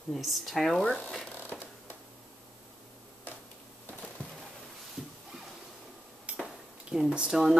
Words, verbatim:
Nice tile work. Again, still in the